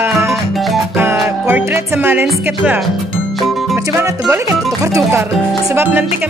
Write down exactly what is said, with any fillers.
uh, portrait sa ma landscape lah. Macam mana tu? Boleh kan tukar-tukar? Sebab nanti kan